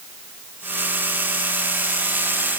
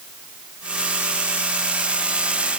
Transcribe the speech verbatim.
(no speech)